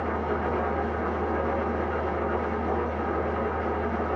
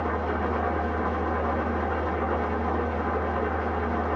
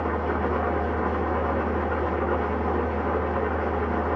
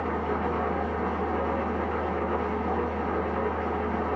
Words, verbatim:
(no speech)